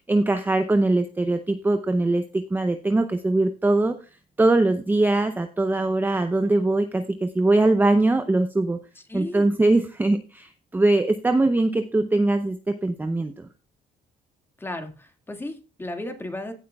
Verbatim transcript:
encajar con el estereotipo, con el estigma de tengo que subir todo, todos los días, a toda hora, a dónde voy, casi que si voy al baño, lo subo. Sí. Entonces, pues, está muy bien que tú tengas este pensamiento. Claro, pues sí, la vida privada